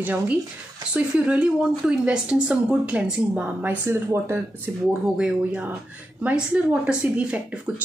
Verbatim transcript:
जाऊंगी. So if you really want to invest in some good cleansing balm, micellar water से bore हो गए हो या माइसलर वाटर से भी इफेक्टिव कुछ